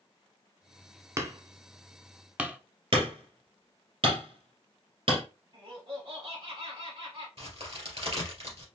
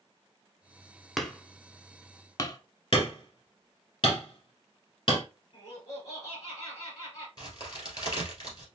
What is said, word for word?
(no speech)